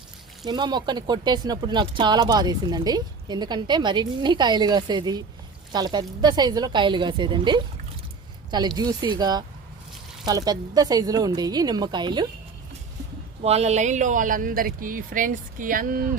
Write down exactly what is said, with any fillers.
నిమ్మ మొక్కని కొట్టేసినప్పుడు నాకు చాలా బాధ వేసిందండి. ఎందుకంటే మరిన్ని కాయలు కాసేది, చాలా పెద్ద సైజులో కాయలు కాసేదండి. చాలా జ్యూసీగా చాలా పెద్ద సైజులో ఉండేవి నిమ్మకాయలు. వాళ్ళ లైన్లో వాళ్ళందరికీ, ఫ్రెండ్స్కి అందరికీ